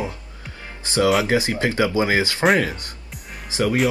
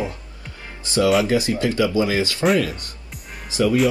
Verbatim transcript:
So I guess he picked up one of his friends. So we